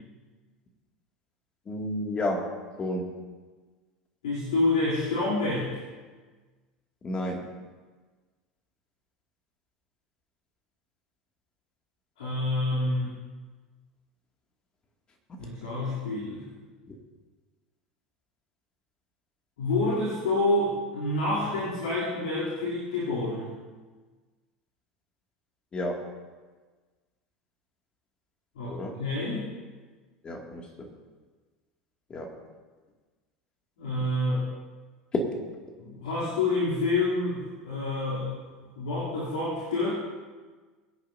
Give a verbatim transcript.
Hm, ja, schon. Bist du der Stromberg? Nein. Ähm, ein Schauspieler. Wurdest du nach dem Zweiten Weltkrieg geboren? Ja, oder? Okay. Ja, müsste. Ja. Äh, hast du im Film äh, What the Fuck Girl?